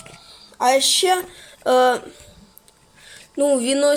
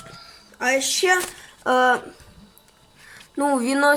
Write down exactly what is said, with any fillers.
А ще, е, ну, він